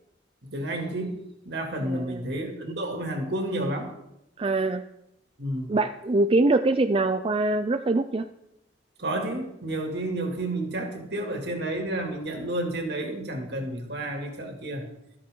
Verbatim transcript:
Tiếng Anh thì đa phần là mình thấy Ấn Độ với Hàn Quốc nhiều lắm. À, Ừ. bạn kiếm được cái việc nào qua group Facebook chưa? Có chứ, nhiều chứ, nhiều khi mình chat trực tiếp ở trên đấy, thế là mình nhận luôn trên đấy, cũng chẳng cần phải qua cái chợ kia.